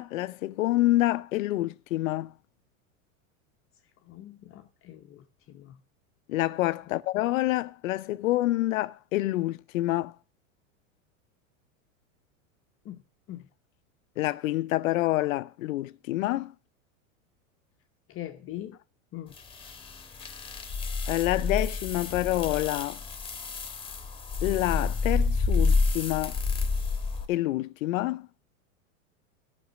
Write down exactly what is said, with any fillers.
la seconda e l'ultima. Seconda e ultima. La quarta parola, la seconda e l'ultima. Mm, mm. La quinta parola, l'ultima. Che è B? Mm. La decima parola, la terzultima e l'ultima.